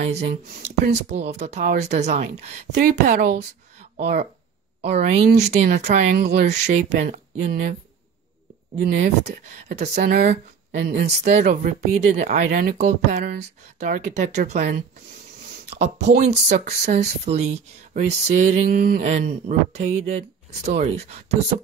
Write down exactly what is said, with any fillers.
principle of the tower's design. Three petals are arranged in a triangular shape and unived at the center, and instead of repeated identical patterns, the architecture plan appoints successfully receding and rotated stories to support